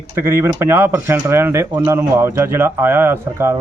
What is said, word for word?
ਤਕਰੀਬਨ ਪੰਜਾਹ परसेंट ਰਹਿਣ ਦੇ ਉਹਨਾਂ ਨੂੰ ਮੁਆਵਜ਼ਾ ਜਿਹੜਾ ਆਇਆ ਆ ਸਰਕਾਰ